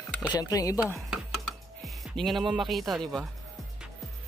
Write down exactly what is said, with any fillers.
So syempre yung iba hindi nga naman makita, di ba?